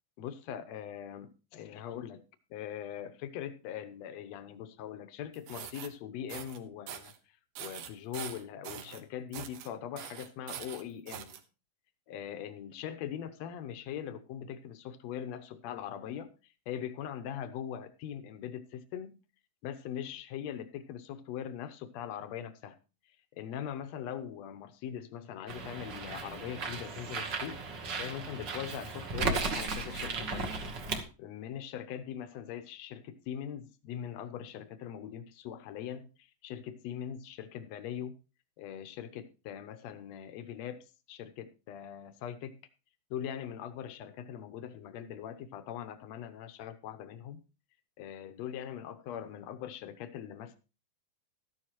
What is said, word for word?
بُص آآ آآ هاقول لك آآ فكرة ال يعني بُص هاقول لك شركة مرسيدس وBM و وPeugeot وال والشركات دي، دي تعتبر حاجة اسمها OEM آآ الشركة دي نفسها مش هي اللي بتكون بتكتب الsoftware نفسه بتاع العربية، هي بيكون عندها جوّه team embedded system بس مش هي اللي بتكتب الsoftware نفسه بتاع العربية نفسها، إنما مثلًا لو مرسيدس مثلًا عايزة تعمل عربية جديدة تنزل السوق، فهي مثلًا بتوزّع الsoftware من الشركات دي مثلًا زي ش شركة Siemens دي من أكبر الشركات اللي موجودين في السوق حاليًا، شركة Siemens، شركة Valeo آآ شركة مثلًا Evi Labs، شركة Cytec دول يعني من أكبر الشركات اللي موجودة في المجال دلوقتي، فطبعًا أتمنى إن أنا أشتغل في واحدة منهم، آآ دول يعني من أكتر من أكبر الشركات اللي ماسكة